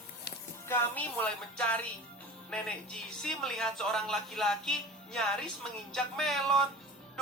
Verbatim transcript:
Kami mulai mencari. Nenek Jisi melihat seorang laki-laki nyaris menginjak melon.